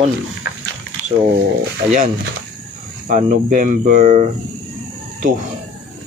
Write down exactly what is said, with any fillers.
So, ayan. Uh, November two.